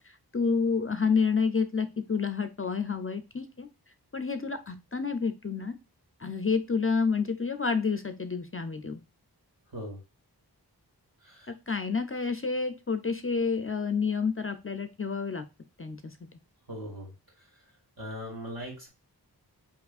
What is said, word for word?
तू हा निर्णय घेतला, की तुला हा टॉय हवाय, ठीक आहे. पण हे तुला आत्ता नाही भेटणार. अ, हे तुला म्हणजे तुझ्या वाढदिवसाच्या दिवशी आम्ही देऊ. हो. तर काही ना काही असे छोटेसे अ, नियम तर आपल्याला ठेवावे लागतात त्यांच्यासाठी. हो, हो. अ, मला एक